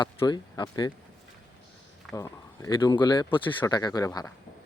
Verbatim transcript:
মাত্রই আপনি এই রুমগুলো পঁচিশশো টাকা করে ভাড়া।